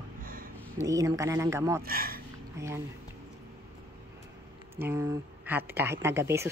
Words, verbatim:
Iinom ka na ng gamot. Ayan. Ng, kahit na gabi,